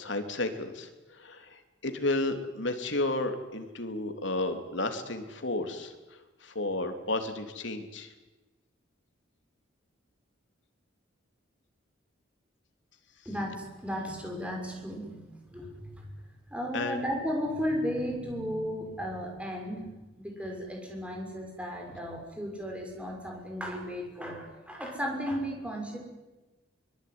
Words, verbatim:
hype cycles. It will mature into a lasting force for positive change. That's that's true. That's true. Uh, And that's a hopeful way to uh, end because it reminds us that uh, future is not something we wait for. It's something we consciously